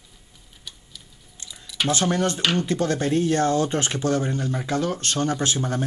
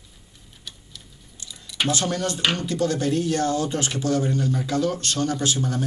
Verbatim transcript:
Más o menos un tipo de perilla, otros que puede haber en el mercado, son aproximadamente